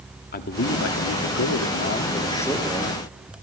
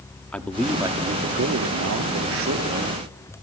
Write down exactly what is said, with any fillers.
I believe I can make a go of it now in a short while.